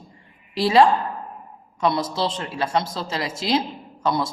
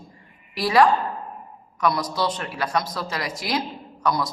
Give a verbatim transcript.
إلى خمستاشر إلى خمسة وتلاتين، خمستاشر